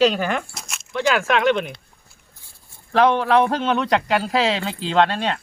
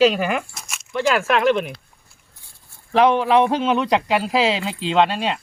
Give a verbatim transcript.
เก่งแท้ฮะว่าญาติสร้างเลยบ่นี่เราเราเพิ่งมารู้จักกันแค่ไม่กี่วันนั้นเนี่ย